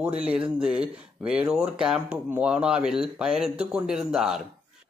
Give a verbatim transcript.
ஊரிலிருந்து வேறோர் கேம்ப் மோனாவில் பயணித்துக் கொண்டிருந்தார்.